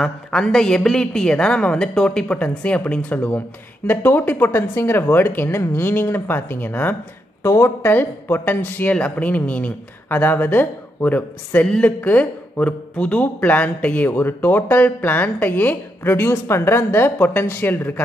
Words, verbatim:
அந்த எபிலிட்டியை தான் நம்ம வந்து டோட்டிபொட்டன்சி அப்படின்னு சொல்லுவோம். இந்த டோட்டிபொட்டன்சிங்கிற வேர்டுக்கு என்ன மீனிங்னு பார்த்தீங்கன்னா டோட்டல் பொட்டன்ஷியல் அப்படின்னு மீனிங். அதாவது ஒரு செல்லுக்கு ஒரு புது பிளான்ட்டையே ஒரு டோட்டல் பிளான்ட்டையே ப்ரொடியூஸ் பண்ணுற அந்த பொட்டன்ஷியல் இருக்கு.